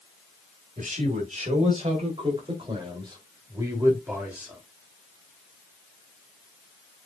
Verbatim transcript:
If she would show us how to cook the clams, we would buy some.